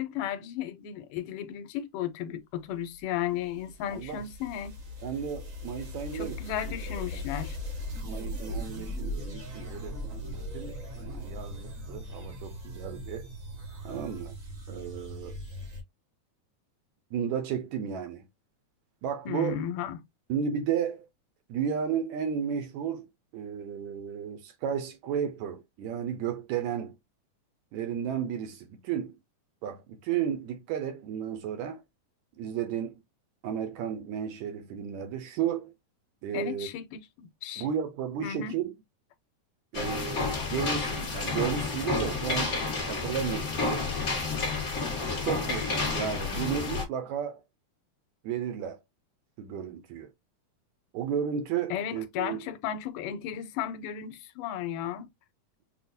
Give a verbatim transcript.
tercih edil- edilebilecek bir otobüs, otobüs yani. İnsan Valla düşünsene. ben de Mayıs ayında Çok güzel düşünmüşler. Mayıs'ın on beşinde gittim. Öğretmen gittim. Yani yazlıktı. Hava çok güzeldi. Tamam mı? Ee, bunu da çektim yani. Bak bu Hmm, ha. şimdi bir de dünyanın en meşhur e, skyscraper yani gökdelenlerinden birisi. Bütün bak bütün dikkat et bundan sonra izlediğin Amerikan menşeli filmlerde şu e, Evet şekli. bu yapı bu Hı hı. şekil e, deniz yani görüntüsü de şu an hatırlamıyorum. Çok meşhur. Yani bunu mutlaka verirler şu görüntüyü. O görüntü e, Evet gerçekten çok enteresan bir görüntüsü var ya.